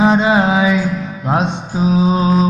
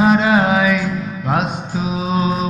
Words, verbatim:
হারায় বাস্তব